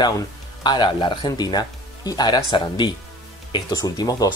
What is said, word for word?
Brown, Ara la Argentina y Ara Sarandí. Estos últimos dos